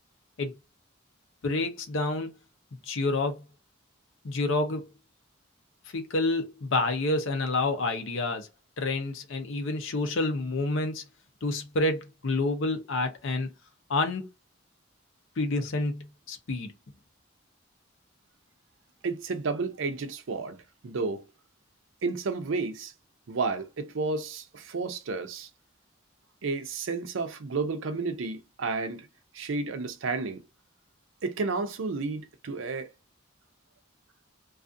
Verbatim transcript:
It breaks down geog- geographical barriers and allow ideas, trends, and even social movements to spread global at an unprecedented speed. It's a double edged sword, though, in some ways. While it was fosters a sense of global community and shared understanding, it can also lead to a